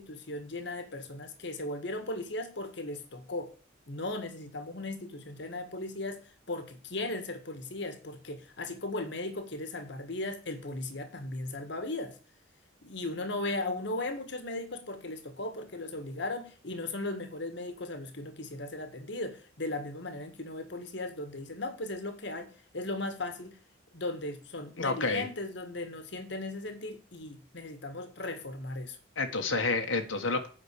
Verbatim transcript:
institución llena de personas que se volvieron policías porque les tocó. No, necesitamos una institución llena de policías porque quieren ser policías, porque así como el médico quiere salvar vidas, el policía también salva vidas. Y uno no ve, uno ve muchos médicos porque les tocó, porque los obligaron, y no son los mejores médicos a los que uno quisiera ser atendido. De la misma manera en que uno ve policías donde dicen, no, pues es lo que hay, es lo más fácil, donde son negligentes, okay. donde no sienten ese sentir, y necesitamos reformar eso. Entonces, entonces lo